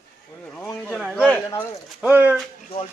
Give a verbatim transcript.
রং যে নাই জল